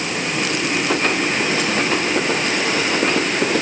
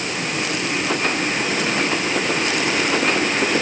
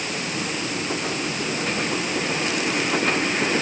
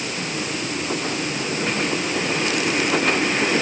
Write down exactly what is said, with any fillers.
(no speech)